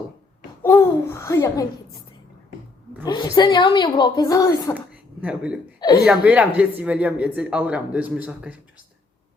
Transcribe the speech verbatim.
Oh yalan geçti. Sen yanmıyor Profes alırsan. Ne bileyim. Bilirəm, bilirəm ki, Sibeliyəm, alıram da özümü saf qəşib göstər.